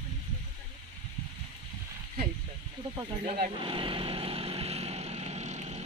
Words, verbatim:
कुठं पकडलं